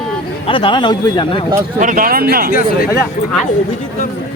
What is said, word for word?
আরে দাঁড়ান ওই যান, দাঁড়ান না।